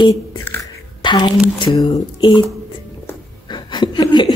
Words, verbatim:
eat, time to eat.